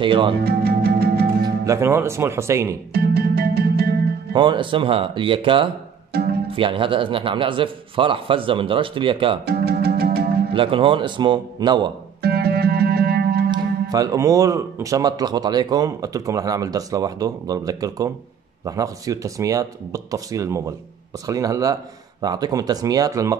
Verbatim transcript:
شيران، لكن هون اسمه الحسيني، هون اسمها اليكا. يعني هذا إذا نحن عم نعزف فرح فزة من درجة اليكا، لكن هون اسمه نوى. فالامور مشان ما تلخبط عليكم قلت لكم رح نعمل درس لوحده، ضل بذكركم رح ناخذ فيه التسميات بالتفصيل الممل، بس خلينا هلا رح اعطيكم التسميات للمقطع.